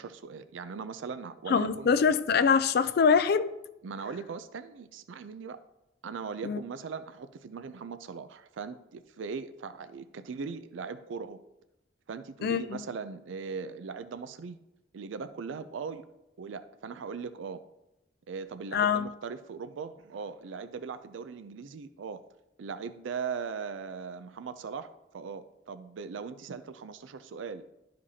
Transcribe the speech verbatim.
سؤال، يعني أنا مثلًا وليكن خمستاشر سؤال على الشخص واحد؟ ما أنا هاقول لِك أهو استني، اسمعي منّي بقى. أنا وليكن إمم. مثلًا أحُط في دماغي محمد صلاح، فأنتِ في إيه، في category لعيب كورة أهو، فأنتِ تقولي لي إمم. مثلًا آآ اللعيب ده مصري؟ الإجابات كلّها بآه ولأ، فأنا هاقول لِك آه. آآ طب اللعيب ده آه. محترف في أوروبا؟ آه. اللعيب ده بيلعب في الدوري الإنجليزي؟ آه. اللعيب ده محمد صلاح؟ فآه. طب لو أنتِ سألتِ الخمستاشر سؤال